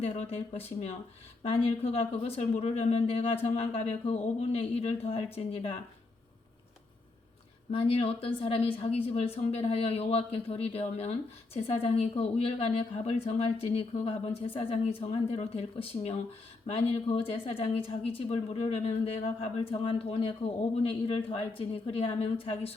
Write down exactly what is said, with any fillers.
대로 될 것이며 만일 그가 그것을 물으려면 내가 정한 값에 그 오분의 일을 더할지니라. 만일 어떤 사람이 자기 집을 성별하여 여호와께 드리려면 제사장이 그 우열간의 값을 정할지니 그 값은 제사장이 정한 대로 될 것이며 만일 그 제사장이 자기 집을 물으려면 내가 값을 정한 돈의 그 오분의 일을 더할지니 그리하면 자기